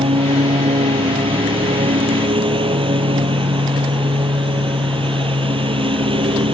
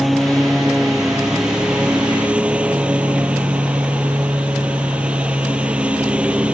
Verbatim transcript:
(no speech)